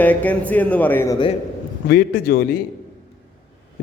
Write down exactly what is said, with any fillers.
vacancy എന്ന് പറയുന്നത് വീട്ടുജോലി,